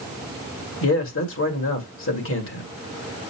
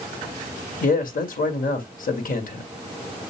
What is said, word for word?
"Yes, that's right enough," said the Cantab.